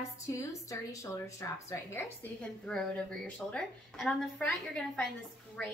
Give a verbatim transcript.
has two sturdy shoulder straps right here, so you can throw it over your shoulder. And on the front, you're gonna find this great